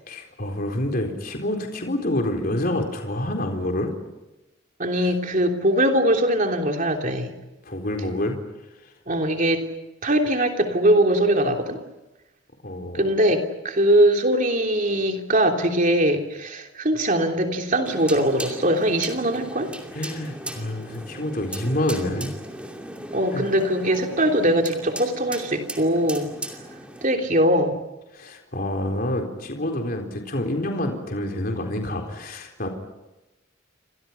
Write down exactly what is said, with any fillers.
아 그리고 근데 키보드 키보드를 여자가 좋아하나 그거를? 아니, 그 보글보글 소리 나는 걸 사야 돼. 보글보글? 어, 이게 타이핑할 때 보글보글 소리가 나거든? 어. 근데 그 소리가 되게 흔치 않은데 비싼 키보드라고 들었어. 한 이십만 원 할걸? 무슨 키보드가 이십만 원이네? 어, 근데 그게 색깔도 내가 직접 커스텀할 수 있고 되게 귀여워. 아, 나는 키보드 그냥 대충 입력만 되면 되는 거 아닌가? 나